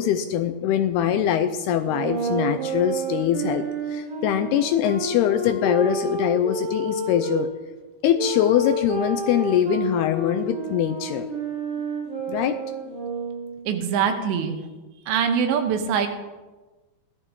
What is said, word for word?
system when wildlife survives natural stays health. Plantation ensures that biodiversity is preserved. It shows that humans can live in harmony with nature, right? Exactly. And you know, beside